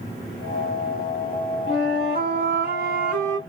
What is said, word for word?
(no speech)